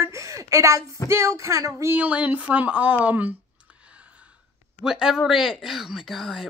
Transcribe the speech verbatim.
And I'm still kind of reeling from, um, whatever that, oh my God,